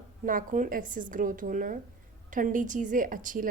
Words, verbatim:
नाखून access growth होना, ठंडी चीज़ें अच्छी